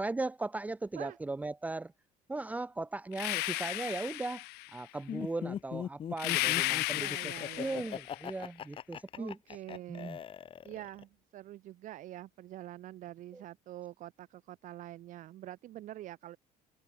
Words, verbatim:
Aja kotanya tuh tiga Wah. kilometer heeh, kotanya, sisanya ya udah, eee, kebun atau apa gitu, rumah Iya penduduknya iya iya. kecil, iya gitu, sepi. Oke. Iya, seru juga ya perjalanan dari satu kota ke kota lainnya. Berarti bener ya kalau